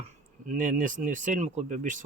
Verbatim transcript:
не, не, не в сильному клубі, а більш